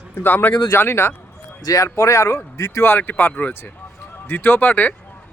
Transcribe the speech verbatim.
কিন্তু আমরা কিন্তু জানি না যে এরপরে আরও দ্বিতীয় আরেকটি পার্ট রয়েছে। দ্বিতীয় পার্টে